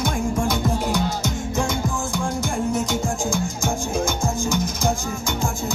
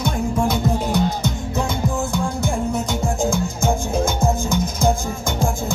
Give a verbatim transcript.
Wine on the pocket. That goes one girl, make it touch it, touch it, touch it, touch it, touch it.